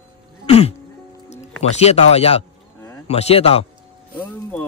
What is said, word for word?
Mà xe tàu à giờ? Mà xe tàu?